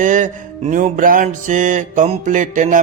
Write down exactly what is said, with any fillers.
new brand છે complete એના